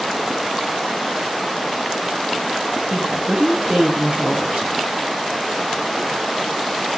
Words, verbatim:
Yeah, what do you think, Nicole?